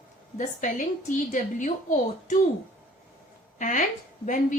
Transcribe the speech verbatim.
the spelling T W O, two. And when we